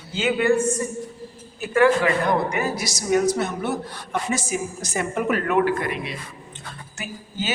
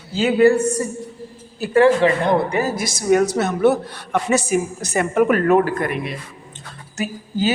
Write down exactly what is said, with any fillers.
ये वेल्स एक तरह गड्ढा होते हैं जिस वेल्स में हम लोग अपने सैंपल को लोड करेंगे। तो ये